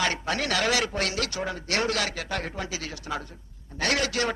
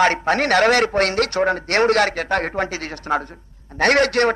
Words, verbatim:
వాడి పని నెరవేరిపోయింది. చూడండి దేవుడి గారికి ఎట్లా ఎటువంటిది చేస్తున్నాడు. నైవేద్యం